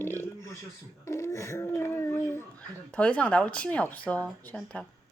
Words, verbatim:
더 이상 나올 침이 없어. 최연탁.